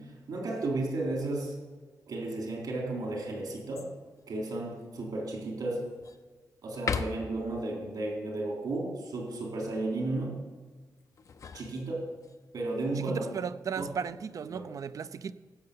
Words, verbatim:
¿Nunca tuviste de esos que les decían que era como de gelecito? Que son súper chiquitos. O sea, por ejemplo, uno de, de, de Goku, Sub- Super Saiyajin uno chiquito, pero de un Chiquitos color. pero transparentitos, ¿no? Como de plastiquito.